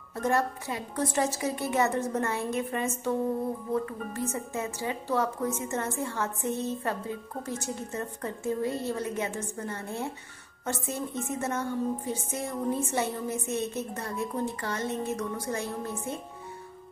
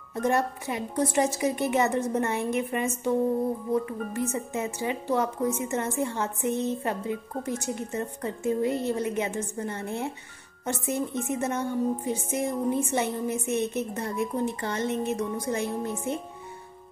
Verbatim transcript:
अगर आप थ्रेड को स्ट्रेच करके गैदर्स बनाएंगे फ्रेंड्स तो वो टूट भी सकता है थ्रेड, तो आपको इसी तरह से हाथ से ही फैब्रिक को पीछे की तरफ करते हुए ये वाले गैदर्स बनाने हैं। और सेम इसी तरह हम फिर से उन्हीं सिलाइयों में से एक एक धागे को निकाल लेंगे दोनों सिलाइयों में से,